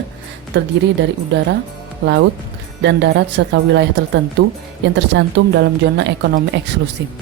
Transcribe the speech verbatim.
terdiri dari udara, laut, dan darat serta wilayah tertentu yang tercantum dalam zona ekonomi eksklusif.